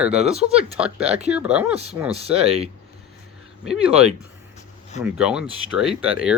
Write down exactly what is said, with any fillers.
Now this one's like tucked back here, but I want to want to say maybe like I'm going straight that air.